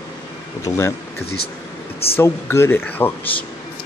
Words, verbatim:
with the limp because he's it's so good it hurts.